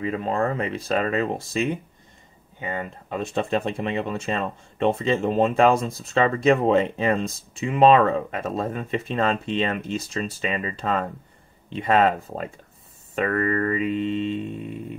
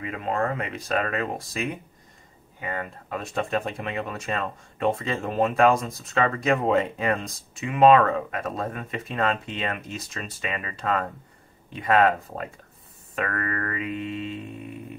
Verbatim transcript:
maybe tomorrow, maybe Saturday, we'll see. And other stuff definitely coming up on the channel. Don't forget, the one thousand subscriber giveaway ends tomorrow at eleven fifty-nine p m Eastern Standard Time. You have like thirty